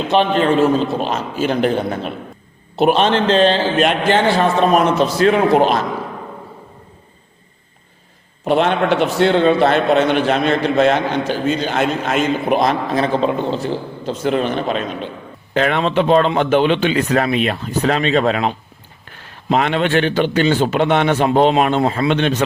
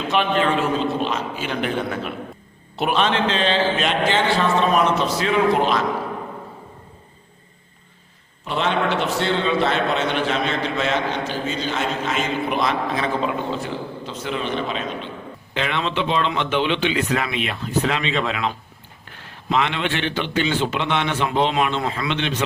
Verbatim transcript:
ഇത്ഖാൻ ഫി ഉലൂമിൽ ഖുർആൻ, ഈ രണ്ട് ഗ്രന്ഥങ്ങൾ. ഖുർആനിൻ്റെ വ്യാഖ്യാന ശാസ്ത്രമാണ് തഫ്സീറുൽ ഖുർആൻ. പ്രധാനപ്പെട്ട തഫ്സീറുകൾ താഴെ പറയുന്നുണ്ട്. ജാമിഅത്തുൽ ബയാൻ അൻ തഅ്വീൽ ആയിൽ ഖുർആൻ, അങ്ങനെയൊക്കെ പറഞ്ഞിട്ട് കുറച്ച് തഫ്സീറുകൾ അങ്ങനെ പറയുന്നുണ്ട്. ഏഴാമത്തെ പാഠം അദ്ദൗലത്തുൽ ഇസ്ലാമിയ്യ, ഇസ്ലാമിക ഭരണം. മാനവ ചരിത്രത്തിൽ സുപ്രധാന സംഭവമാണ് മുഹമ്മദ് നബി